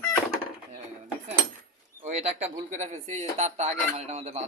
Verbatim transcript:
দেখছেন ও এটা একটা ভুল করে ফেলছি, তারটা আগে আমার এটা আমাদের